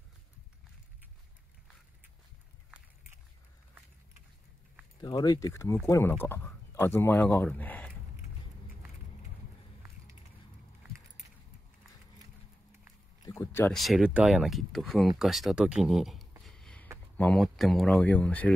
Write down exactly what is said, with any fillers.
で、歩いていくと向こうにもなんか東屋があるね。で、こっちあれシェルターやな、きっと噴火した時に守ってもらうようなシェルター